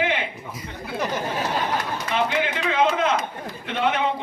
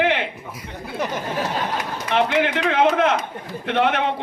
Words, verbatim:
आपल्याला येते मी घाबरता